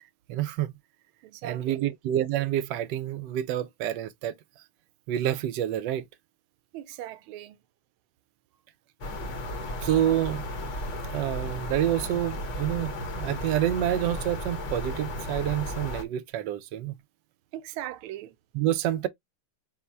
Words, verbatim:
you know. And we Exactly. be together and be fighting with our parents that we love each other, right? Exactly. So uh, that is also, you know, I think arranged marriage also have some positive side and some negative side also, you know. Exactly. Because sometimes